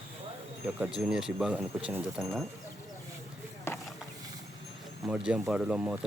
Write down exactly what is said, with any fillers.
ఈ యొక్క జూనియర్ విభాగానికి వచ్చిన జతన్న మోడ్జంపాడులో మోత